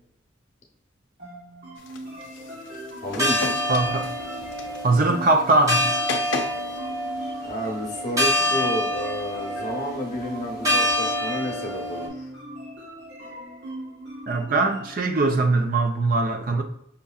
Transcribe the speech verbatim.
Hazırım kaptan. Abi soru şu, zamanla bilimden uzaklaşmana ne sebep olur? Yani ben şey gözlemledim abi bununla alakalı.